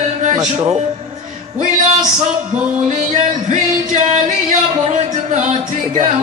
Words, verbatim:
مشروب ولا صبوا لي الفنجان يبرد ما تقهوى.